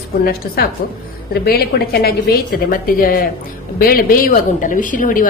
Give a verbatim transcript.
Spoon ಅಷ್ಟು ಸಾಕು. ಅಂದ್ರೆ ಬೇಳೆ ಕೂಡ ಚೆನ್ನಾಗಿ ಬೇಯುತ್ತದೆ. ಮತ್ತೆ ಬೇಳೆ ಬೇಯುವಾಗ ಉಂಟಲ್ಲ, ವಿಶಿಲ್ ಹೊಡೆಯುವಾಗ